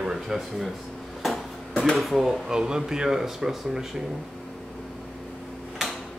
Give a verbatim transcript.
We're testing this beautiful Olympia espresso machine.